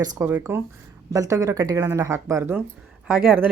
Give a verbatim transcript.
ಸೇರಿಸ್ಕೋಬೇಕು. ಬಲ್ತೋಗಿರೋ ಕಡ್ಡಿಗಳನ್ನೆಲ್ಲ ಹಾಕಬಾರ್ದು. ಹಾಗೆ ಅರ್ಧ